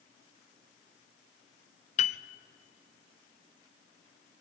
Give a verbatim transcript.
(no speech)